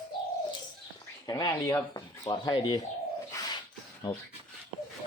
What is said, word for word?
แข็งแรงดีครับปลอดภัยดีครับ